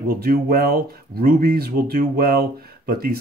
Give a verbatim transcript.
will do well, rubies will do well, but these